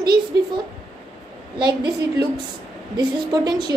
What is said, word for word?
this before. Like this it looks. This is potential.